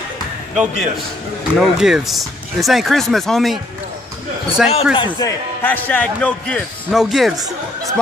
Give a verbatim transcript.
No gifts. No gifts. This ain't Christmas, homie. This ain't Christmas. Day. Hashtag no gifts. No gifts.